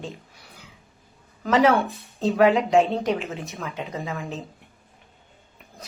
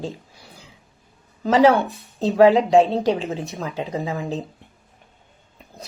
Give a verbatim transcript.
మనం ఇవాళ dining table గురించి మాట్లాడుకుందామండి.